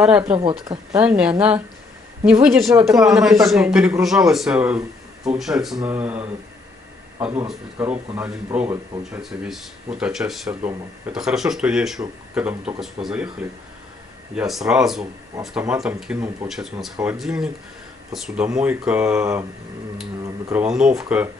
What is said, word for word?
Старая проводка, правильно? И она не выдержала да, такого напряжения. Да, она и так перегружалась, получается, на одну распредкоробку, на один провод, получается, весь, вот та часть вся дома. Это хорошо, что я еще, когда мы только сюда заехали, я сразу автоматом кинул, получается, у нас холодильник, посудомойка, микроволновка,